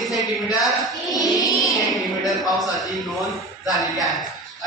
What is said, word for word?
Centimetre तीन centimetre पावसाची नोंद झालेली आहे.